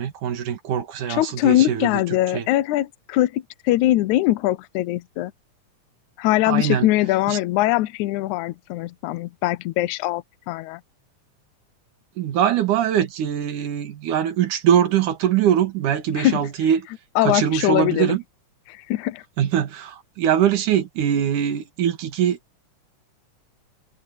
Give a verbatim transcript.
Conjuring korku seansı Çok diye tanıdık çevrildi geldi. Türkçe'ye. Evet evet, klasik bir seriydi değil mi, korku serisi? Hala da Aynen. çekilmeye devam İşte ediyor. Bayağı bir filmi vardı sanırsam. Belki beş altı tane. galiba evet e, yani üç dördü hatırlıyorum. Belki beş altıyı Abartmış kaçırmış olabilirim. olabilirim. Ya böyle şey e, ilk iki